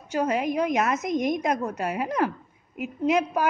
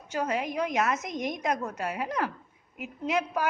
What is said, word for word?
जो है यो यहाँ से यहीं तक होता है है ना। इतने पार्ट